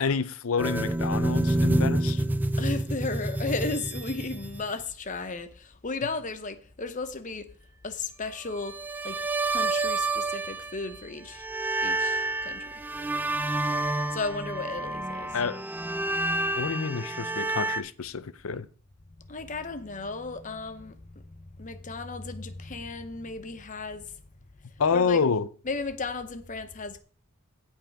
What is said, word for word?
any floating McDonald's in Venice? If there is, we must try it. We know there's like there's supposed to be a special like country specific food for each each country. So I wonder what Italy's is. Uh, what do you mean there's supposed to be a country specific food? Like I don't know. Um, McDonald's in Japan maybe has. Oh. Or like, maybe McDonald's in France has